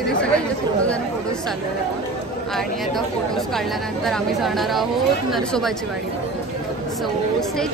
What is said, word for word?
तिथे सगळ्यांचे फोटोज आणि फोटोज चाललेले आहेत आणि आता फोटोज काढल्यानंतर आम्ही जाणार आहोत नरसोबाची वाडी. So stay